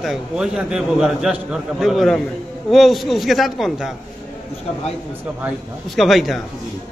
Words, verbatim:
वही देवघर जस्ट घर का देवघर में। वो उसके साथ कौन था? उसका भाई उसका भाई था उसका भाई था